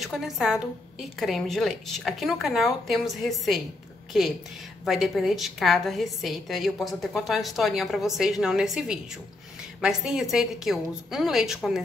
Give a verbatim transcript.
leite condensado e creme de leite. Aqui no canal temos receita que vai depender de cada receita e eu posso até contar uma historinha pra vocês, não nesse vídeo. Mas tem receita que eu uso um leite condensado